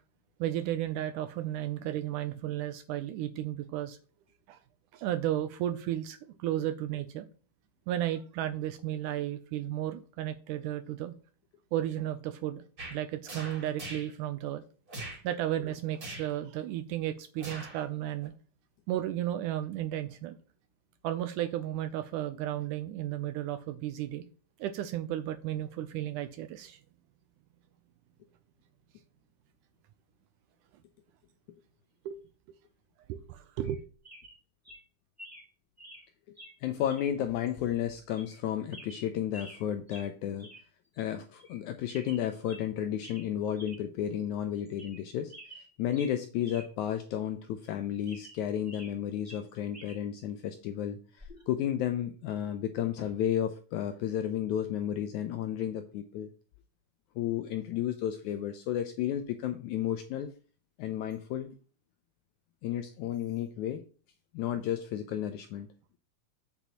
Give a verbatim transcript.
Vegetarian diet often encourage mindfulness while eating because uh, the food feels closer to nature. When I eat plant-based meal, I feel more connected uh, to the origin of the food, like it's coming directly from the earth. That awareness makes uh, the eating experience calm and more, you know, um, intentional, almost like a moment of uh, grounding in the middle of a busy day. It's a simple but meaningful feeling I cherish. And for me, the mindfulness comes from appreciating the effort that uh, uh, appreciating the effort and tradition involved in preparing non-vegetarian dishes. Many recipes are passed down through families, carrying the memories of grandparents and festival. Cooking them uh, becomes a way of uh, preserving those memories and honoring the people who introduce those flavors. So the experience become emotional and mindful in its own unique way, not just physical nourishment.